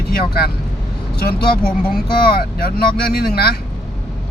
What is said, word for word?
เที่ยวกันส่วนตัวผมผมก็เดี๋ยวนอกเรื่องนิดนึงนะ